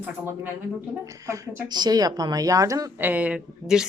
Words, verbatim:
Takamadım elime durdum. Takacak. Şey yap ama yarın e, dirsek